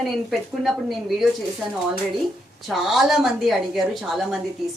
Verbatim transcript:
నేను పెట్టుకున్నప్పుడు నేను వీడియో చేశాను ఆల్రెడీ. చాలా మంది అడిగారు, చాలా మంది తీసుకు